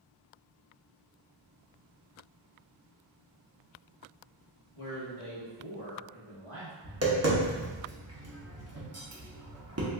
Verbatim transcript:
Where the day before had been laughing.